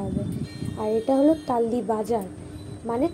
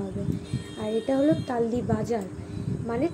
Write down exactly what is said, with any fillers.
হবে। আর এটা হলো তালদি বাজার, মানে